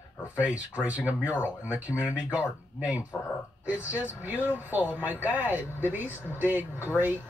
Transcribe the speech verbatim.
her face gracing a mural in the community garden named for her. It's just beautiful. My God, Denise did great